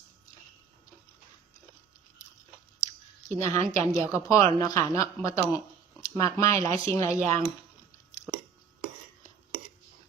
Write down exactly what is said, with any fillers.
กินอาหารจานเดียวก็พอแล้วเนาะค่ะเนาะบ่ต้องมากมายหลายสิ่งหลายอย่าง